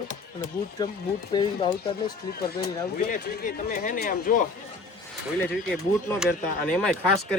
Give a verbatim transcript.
અને boot boot પહેરીને આવતા નહીં, સ્લીપર પહેરીને આવજો. તમે હે ને આમ જો જોઈ લે કે બૂટ નો પહેરતા, અને એમાંય ખાસ કરી